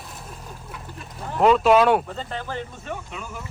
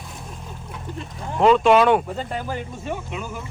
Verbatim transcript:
ગોળ તોણું બધા ટાઈમ એટલું છે ઘણું ખરું.